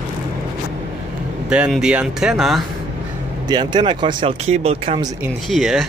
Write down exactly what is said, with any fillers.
Then the antenna, the antenna coaxial cable comes in here,